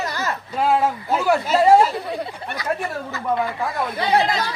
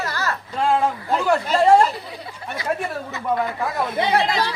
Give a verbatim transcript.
அது கத்தியது விடுப்பா, வேற காக்கா வந்து